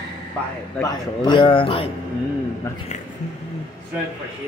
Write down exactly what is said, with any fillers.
Bye. Like bye. Control. Bye. Yeah. Bye. Mm. Straight for shit.